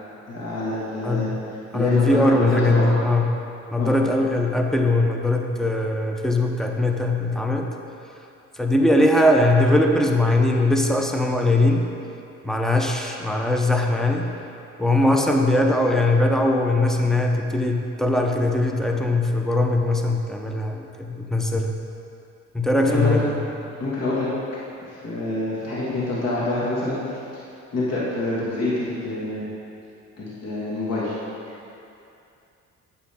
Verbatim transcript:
عن عن الفي ار والحاجات دي. اه نظارة أب- الابل ونظارة آه، فيسبوك بتاعت ميتا اللي اتعملت، فدي بيبقى ليها يعني ديفلوبرز معينين، ولسه اصلا هم قليلين، معلهاش معلهاش زحمه يعني. وهم اصلا بيدعوا يعني بيدعوا الناس انها تبتدي تطلع الكرياتيفيتي بتاعتهم في برامج مثلا تعملها وكده وتنزلها. انت إيه رايك في الحاجات دي؟ ممكن ممكن اقول لك في في الحاجات اللي انت قلتها واحده واحده. مثلا نبدا ب- بجزئيه ال- ال- الموبايل.